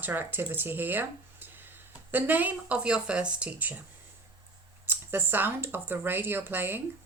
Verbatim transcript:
activity here. The name of your first teacher. The sound of the radio playing.